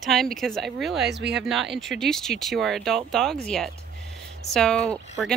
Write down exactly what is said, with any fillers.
time because I realized we have not introduced you to our adult dogs yet. So we're gonna